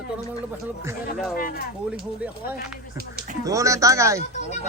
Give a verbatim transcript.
Ito naman labas na labas. Huling-huli ako ay. Tuloy tagay.